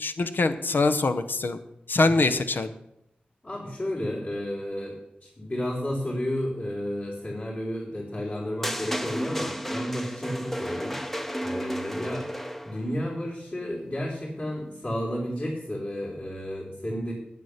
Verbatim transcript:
düşünürken sana sormak isterim. Sen neyi seçerdin? Abi şöyle, e, şimdi biraz daha soruyu, e, senaryoyu detaylandırmak gerekiyor ama ben bakışımı söyleyeyim. E, ya dünya barışı gerçekten sağlanabilecekse ve e, senin de